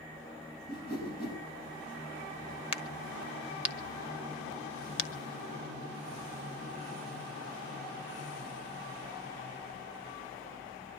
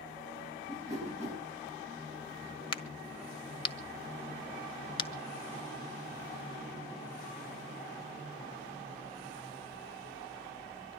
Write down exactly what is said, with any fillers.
(no speech)